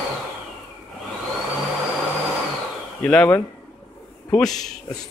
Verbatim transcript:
eleven. Push.